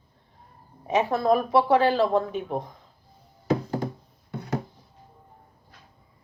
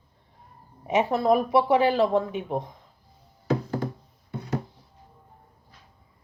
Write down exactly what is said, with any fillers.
এখন অল্প করে লবণ দিব।